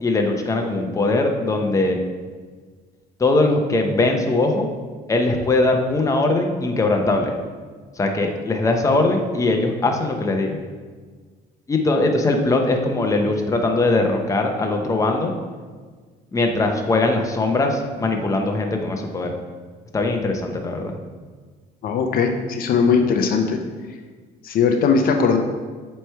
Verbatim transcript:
y Lelouch gana como un poder donde todo lo que ve en su ojo, él les puede dar una orden inquebrantable. O sea, que les da esa orden y ellos hacen lo que les digan. Y to- entonces el plot es como Lelouch tratando de derrocar al otro bando mientras juegan las sombras manipulando gente con ese poder. Está bien interesante, la verdad. Ah, ok, sí suena muy interesante. Sí, ahorita me está acordando.